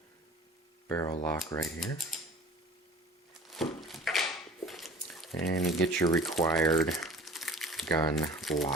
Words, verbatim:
barrel lock right here. And you get your required gun lock.